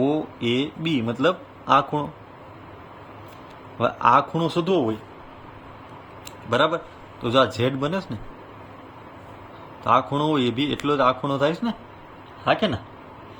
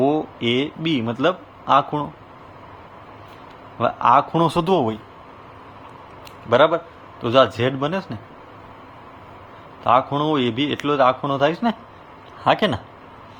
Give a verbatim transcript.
ઓ એ બી મતલબ આ ખૂણો. હવે આ ખૂણો શોધવો હોય બરાબર, તો જો આ ઝેડ બને છે ને તો આ ખૂણો હોય એ બી એટલો જ આ ખૂણો થાય છે ને, હા કે ના?